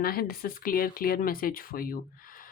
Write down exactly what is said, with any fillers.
है, this is clear clear message for you.